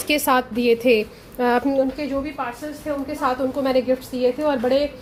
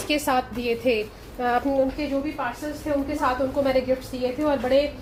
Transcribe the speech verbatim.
के साथ दिए थे, अपने उनके जो भी पार्सल्स थे उनके साथ उनको मैंने गिफ्ट्स दिए थे और बड़े